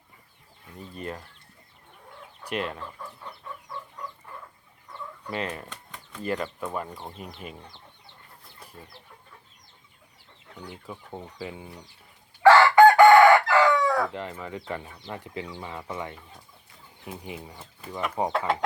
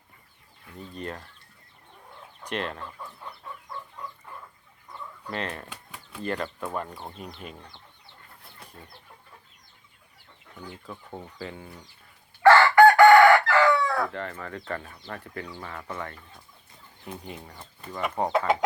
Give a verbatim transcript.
อันนี้เหยื่อแจ้นะครับแม่เหยื่อดับตะวันของเฮงๆนะครับโอเคอันนี้ก็คงเป็นที่ได้มาด้วยกันนะครับน่าจะเป็นมหาปลาไหลครับเฮงๆนะครับที่ว่าพ่อพันธุ์